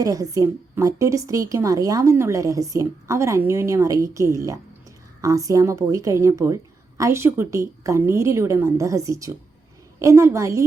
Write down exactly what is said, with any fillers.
രഹസ്യം മറ്റൊരു സ്ത്രീക്കും അറിയാമെന്നുള്ള രഹസ്യം അവർ അന്യോന്യം അറിയിക്കുകയില്ല. ആസ്യാമ്മ പോയി കഴിഞ്ഞപ്പോൾ ഐഷുക്കുട്ടി കണ്ണീരിലൂടെ മന്ദഹസിച്ചു. എന്നാൽ വലിയ